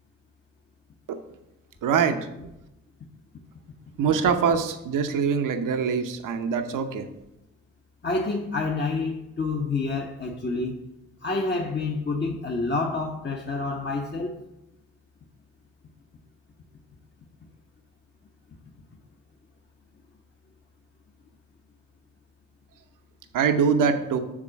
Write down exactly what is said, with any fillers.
Right. Most of us just living like their lives, and that's okay. I think I need to hear actually. I have been putting a lot of pressure on myself. I do that too.